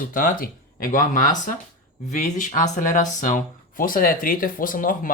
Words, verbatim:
resultante é igual a massa vezes a aceleração. Força de atrito é força normal.